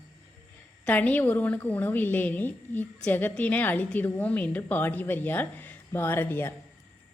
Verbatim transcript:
தனி ஒருவனுக்கு உணவு இல்லையெனில் இச்செகத்தினை அழித்திடுவோம் என்று பாடியவர் யார்? பாரதியார்.